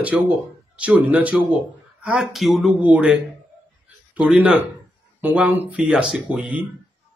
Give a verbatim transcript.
tí ó wọ̀ tí ò níná tí ó wọ̀ á kí olówó rẹ̀. Torí náà mo wá ń fi àsìkò yìí